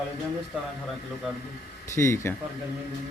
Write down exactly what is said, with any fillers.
ਦੇ ਸਤਾਰਾਂ ਅਠਾਰਾਂ ਕਿਲੋ ਕੱਢ ਦੂ। ਠੀਕ ਹੈ। ਪਰ ਗਰਮੀ